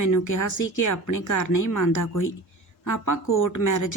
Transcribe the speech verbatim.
ਮੈਨੂੰ ਕਿਹਾ ਸੀ ਕਿ ਆਪਣੇ ਘਰ ਨਹੀਂ ਮੰਨਦਾ ਕੋਈ, ਆਪਾਂ ਕੋਰਟ ਮੈਰਿਜ